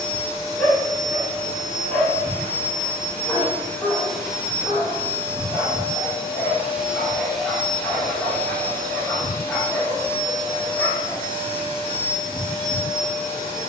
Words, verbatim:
(no speech)